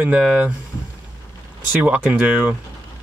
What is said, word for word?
in there, see what I can do.